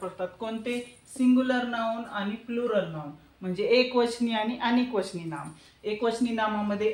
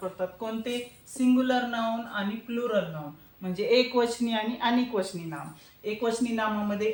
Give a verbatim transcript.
पडतात. कोणते? Singular noun आणि प्लुरल नाउन, म्हणजे एकवचनी आणि अनेकवचनी नाम. एकवचनी नामामध्ये